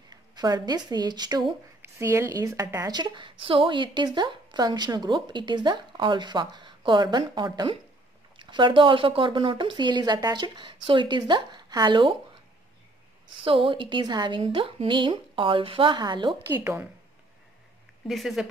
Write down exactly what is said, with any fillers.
For this C H two, Cl is attached. So it is the functional group. It is the alpha carbon atom. For the alpha carbon atom, Cl is attached. So it is the halo. So it is having the name alpha haloketone. This is a